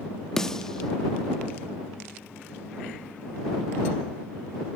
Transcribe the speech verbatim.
(no speech)